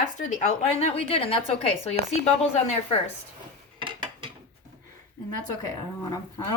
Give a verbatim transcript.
faster, the outline that we did, and that's okay. So you'll see bubbles on there first. And that's okay. I don't want them. I don't